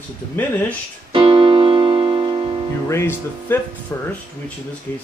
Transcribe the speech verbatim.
It's diminished. You raise the fifth first, which in this case